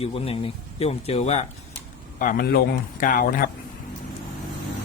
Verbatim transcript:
อยู่ตำแหน่งหนึ่งที่ผมเจอว่าอ่ามันลงกาวนะครับ